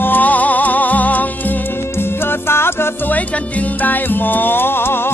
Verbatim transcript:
เธอสาวเธอสวยฉันจึงได้มอง